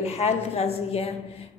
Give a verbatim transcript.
الحالة الغازية